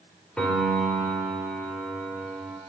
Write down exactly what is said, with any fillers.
(no speech)